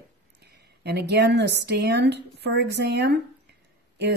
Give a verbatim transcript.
And again, the stand for exam